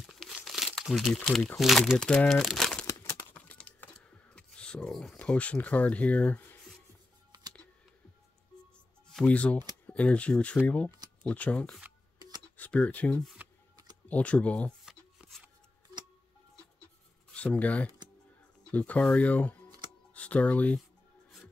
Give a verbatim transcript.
would be pretty cool to get that. So, potion card here. Weasel, Energy Retrieval, Lechonk, Spiritomb, Ultra Ball, some guy, Lucario, Starly,